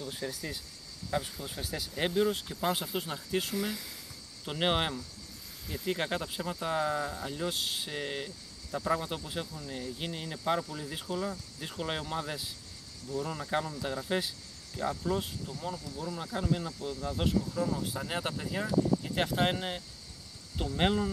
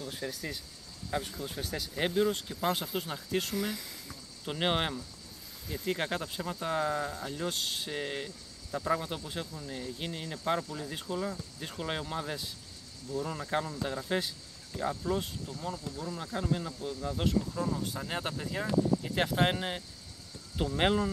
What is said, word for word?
ποδοσφαιριστής, κάποιους ποδοσφαιριστές έμπειρους και πάνω σε αυτούς να χτίσουμε το νέο αίμα. Γιατί κακά τα ψέματα, αλλιώς ε, τα πράγματα όπως έχουν γίνει είναι πάρα πολύ δύσκολα. Δύσκολα οι ομάδες μπορούν να κάνουν μεταγραφές και απλώς το μόνο που μπορούμε να κάνουμε είναι να, να δώσουμε χρόνο στα νέα τα παιδιά, γιατί αυτά είναι το μέλλον.